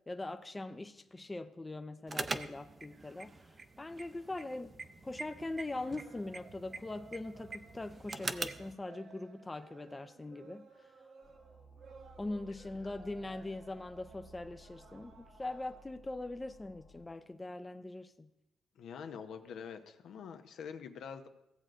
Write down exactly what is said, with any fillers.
Ya da akşam iş çıkışı yapılıyor mesela böyle aktiviteler. Bence güzel. Hem koşarken de yalnızsın bir noktada. Kulaklığını takıp da koşabilirsin. Sadece grubu takip edersin gibi. Onun dışında dinlendiğin zaman da sosyalleşirsin. Güzel bir aktivite olabilir senin için. Belki değerlendirirsin. Yani olabilir evet. Ama işte dediğim gibi biraz da